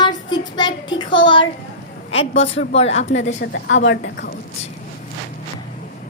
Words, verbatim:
আর six pack ঠিক হওয়ার এক বছর পর আপনাদের সাথে আবার দেখা হচ্ছে।